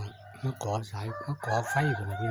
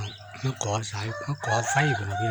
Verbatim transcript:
มาก่อสายมาก่อไฟกันนะพี่